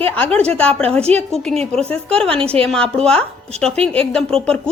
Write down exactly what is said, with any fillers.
કે આગળ જતાં આપણે હજી એક કુકિંગની પ્રોસેસ કરવાની છે, એમાં આપણું આ સ્ટફિંગ એકદમ પ્રોપર કુક